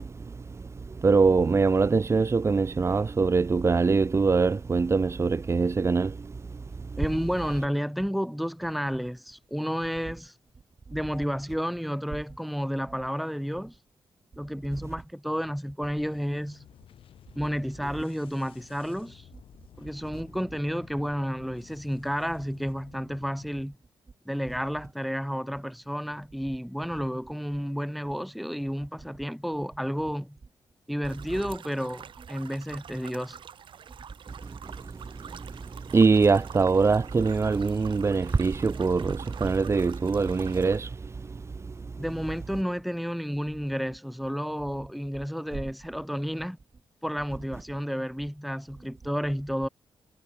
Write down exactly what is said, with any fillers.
Pero me llamó la atención eso que mencionabas sobre tu canal de YouTube. A ver, cuéntame sobre qué es ese canal. Em, bueno, en realidad tengo dos canales. Uno es de motivación y otro es como de la palabra de Dios. Lo que pienso más que todo en hacer con ellos es monetizarlos y automatizarlos, porque son un contenido que, bueno, lo hice sin cara, así que es bastante fácil delegar las tareas a otra persona y, bueno, lo veo como un buen negocio y un pasatiempo, algo divertido, pero en veces tedioso. ¿Y hasta ahora has tenido algún beneficio por esos canales de YouTube, algún ingreso? De momento no he tenido ningún ingreso, solo ingresos de serotonina por la motivación de ver vistas, suscriptores y todo.